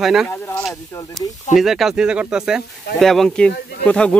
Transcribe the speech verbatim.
হয় না, নিজের কাজ নিজে করতেছে এবং কি কোথাও